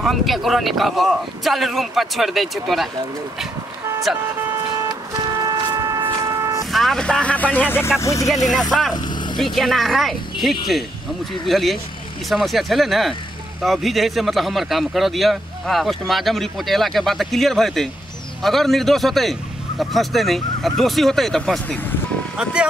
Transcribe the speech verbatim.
हम केकरो नहीं कहबो। चल रूम पर छोड़ दे छ तोरा। चल आब त अहाँ बढ़िया जका बुझ गेली ना सर की केना है। ठीक छे हम उसी बुझलिए ई समस्या छले ना त अभी जे से मतलब हमर काम कर दिया। पोस्टमार्टम रिपोर्ट एला के बाद क्लियर भइते। अगर निर्दोष होते त फंसते नहीं, अब दोषी होते त फंसते। अते